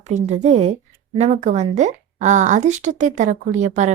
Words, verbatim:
அப்படின்றது நமக்கு வந்து அதிர்ஷ்டத்தை தரக்கூடிய பறவை